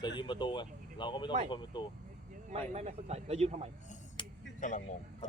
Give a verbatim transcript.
แต่ยืมประตูไงเราก็ไม่ต้องเป็นคนประตูไม่ไม่ไม่เข้าใจแล้วยืมทำไมกำลังงง